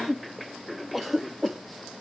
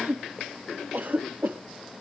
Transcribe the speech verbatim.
(no speech)